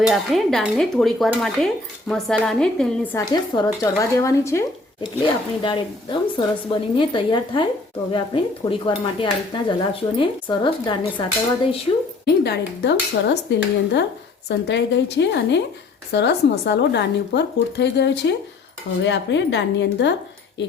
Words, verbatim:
હવે આપણે દાળને થોડીક વાર માટે મસાલાને તેલની સાથે સરસ ચડવા દેવાની છે, એટલે આપણી દાળ એકદમ સરસ બનીને તૈયાર થાય. તો હવે આપણે થોડીક વાર માટે આ રીતના જ હલાવશું અને સરસ દાળને સાતળવા દઈશું. દાળ એકદમ સરસ તેલની અંદર સંતળાઈ ગઈ છે અને સરસ મસાલો દાળની ઉપર કોટ થઈ ગયો છે. હવે આપણે દાળની અંદર એક